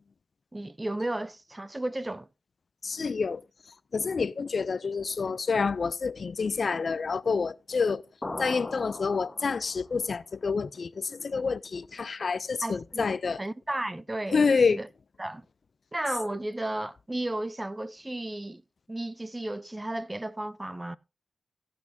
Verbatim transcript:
你有没有尝试过这种？是有，可是你不觉得就是说，虽然我是平静下来了，然后我就在运动的时候，我暂时不想这个问题，可是这个问题它还是存在的。存在，对，对的。那我觉得你有想过去，你只是有其他的别的方法吗？